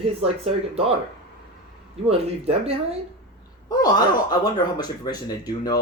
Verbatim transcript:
his like surrogate daughter. You want to leave them behind? Oh, I don't. I wonder how much information they do know.